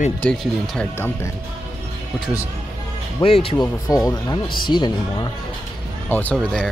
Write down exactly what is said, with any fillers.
I didn't dig through the entire dump bin, which was way too overfull, and I don't see it anymore. Oh, it's over there.